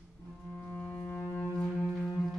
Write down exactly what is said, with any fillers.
(no speech)